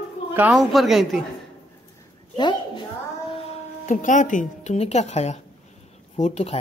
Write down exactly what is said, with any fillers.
कहाँ ऊपर गई थी? है? तुम कहाँ थी? तुमने क्या खाया? फूड तो खाया।